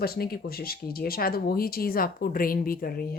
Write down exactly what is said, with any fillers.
बचने की कोशिश कीजिए, शायद वही चीज़ आपको ड्रेन भी कर रही है।